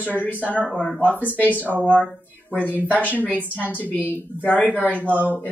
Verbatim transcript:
surgery center or an office-based O R where the infection rates tend to be very, very low,